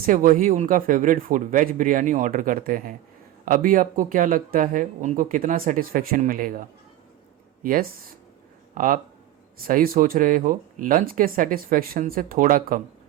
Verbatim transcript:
से वही उनका favourite food veg biryani order करते हैं। अभी आपको क्या लगता है उनको कितना सेटिस्फेक्शन मिलेगा? यस, आप सही सोच रहे हो, लंच के सेटिस्फेक्शन से थोड़ा कम।